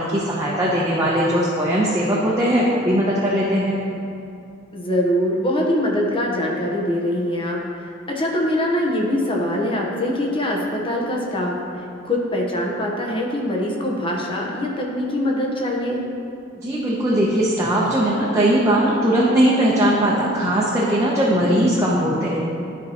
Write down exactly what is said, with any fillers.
की सहायता देने वाले जो स्वयं सेवक होते हैं वो भी मदद कर लेते हैं। ज़रूर, बहुत ही मददगार जानकारी दे रही हैं आप। अच्छा, तो मेरा ना ये भी सवाल है आपसे कि क्या अस्पताल का स्टाफ खुद पहचान पाता है कि मरीज को भाषा या तकनीकी मदद चाहिए? जी बिल्कुल, देखिए स्टाफ जो है ना कई बार तुरंत नहीं पहचान पाता, खास करके ना जब मरीज कम बोलते हैं।